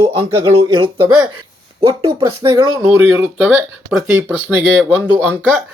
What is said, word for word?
ಅಂಕಗಳು ಇರುತ್ತವೆ. ಒಟ್ಟು ಪ್ರಶ್ನೆಗಳು ನೂರು ಇರುತ್ತವೆ. ಪ್ರತಿ ಪ್ರಶ್ನೆಗೆ ಒಂದು ಅಂಕ.